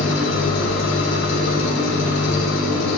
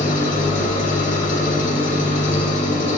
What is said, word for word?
(no speech)